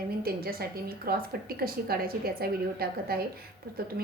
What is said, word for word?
मीन त्यांच्यासाठी मी क्रॉस पट्टी कशी काढायची त्याचा व्हिडिओ टाकत आहे, तर तो तुम्ही